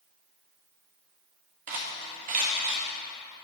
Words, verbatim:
(no speech)